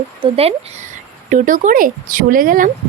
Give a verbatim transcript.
তো দেন টোটো করে চলে গেলাম